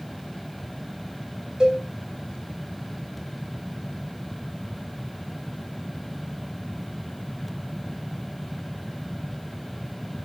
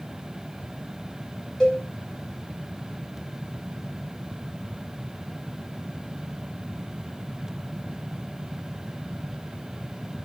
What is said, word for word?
(no speech)